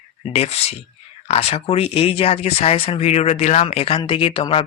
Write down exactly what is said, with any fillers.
ডেপসি। আশা করি এই যে আজকে সাজেশন ভিডিওটা দিলাম এখান থেকে তোমরা